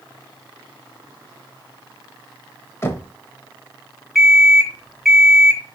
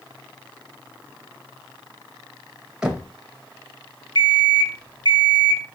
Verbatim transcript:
(no speech)